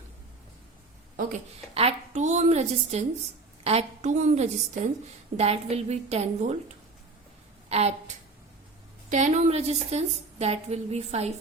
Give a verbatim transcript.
Okay, at two ohm resistance, at two ohm resistance, that will be ten volt. At ten ohm resistance, that will be five